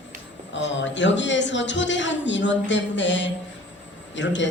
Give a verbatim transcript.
어, 여기에서 초대한 인원 때문에 이렇게